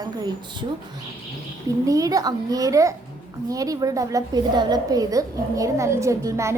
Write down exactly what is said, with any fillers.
കഴിച്ചു. പിന്നീട് അങ്ങേര് അങ്ങേര് ഇവിടെ ഡെവലപ്പ് ചെയ്ത് ഡെവലപ്പ് ചെയ്ത് ഇങ്ങേര് നല്ല ജെന്റിൽമാൻ